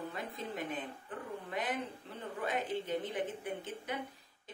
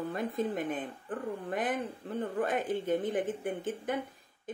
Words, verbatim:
الرمان في المنام. الرمان من الرؤى الجميلة جدا جدا